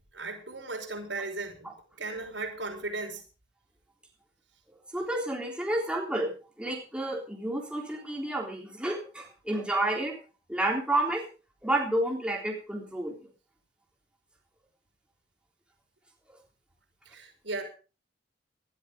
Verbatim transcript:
Uh, too much comparison can hurt confidence. So the solution is simple. Like uh, use social media wisely, enjoy it, learn from it, but don't let it control you. Yeah,